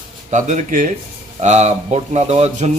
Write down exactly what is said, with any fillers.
তাদেরকে ভোট না দেওয়ার জন্য